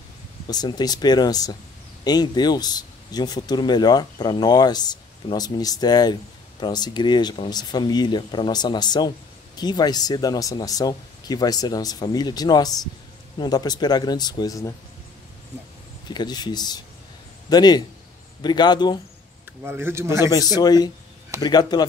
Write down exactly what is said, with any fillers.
você não tem esperança em Deus de um futuro melhor para nós, para o nosso ministério, para a nossa igreja, para a nossa família, para a nossa nação, que vai ser da nossa nação, que vai ser da nossa família, de nós. Não dá para esperar grandes coisas, né? Não. Fica difícil. Dani, obrigado. Valeu demais. Deus abençoe. Obrigado pela